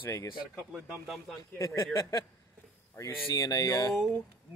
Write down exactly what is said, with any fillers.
Vegas. Got a couple of dum-dums on camera here. Are you and seeing a... No... Uh...